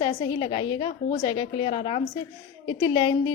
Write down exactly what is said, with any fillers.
ऐसे ही लगाइएगा, हो जाएगा क्लियर आराम से। इतनी लेंदी